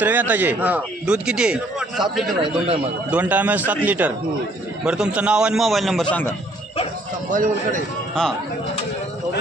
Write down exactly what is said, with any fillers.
सतराव्या आताचे दूध किती सात लिटर दोन टाइम दोन टाइम सात लिटर बरं तुमचं नाव आणि मोबाईल नंबर सांगा. हां